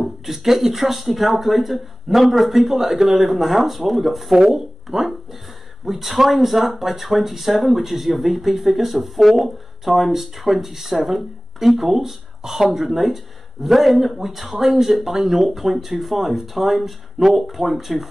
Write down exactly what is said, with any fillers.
just get your trusty calculator. Number of people that are going to live in the house, well, we've got four, right? We times that by twenty-seven, which is your V P figure, so four times twenty-seven equals one hundred and eight. Then we times it by zero point two five, times zero point two five.